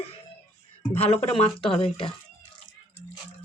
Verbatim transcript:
ভালো করে মাখতে হবে এটা।